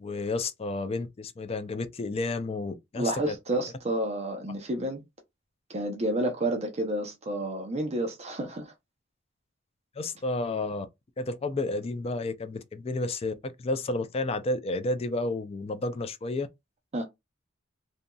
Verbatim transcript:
ويا اسطى بنت اسمه ايه ده جابت لي اقلام ويا اسطى كانت. لاحظت يا اسطى ان في بنت كانت جايبه لك ورده كده يا اسطى؟ مين دي يا اسطى؟ يا اسطى كانت الحب القديم بقى، هي كانت بتحبني بس فاكر يا اسطى لما طلعنا إعداد- اعدادي بقى ونضجنا شويه.